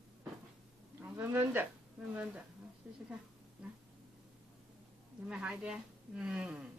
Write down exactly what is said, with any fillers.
温温的，温温的，试试看，来，有没有好一点？嗯，